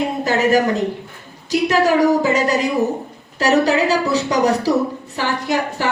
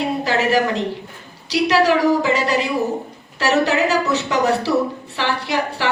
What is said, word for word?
ತಡೆದ ಮಣಿ ಚಿತ್ತದೊಳು ಬೆಳೆದರಿವು ತರು ತಡೆದ ಪುಷ್ಪ ವಸ್ತು ಸಾಕ್ಷ್ಯ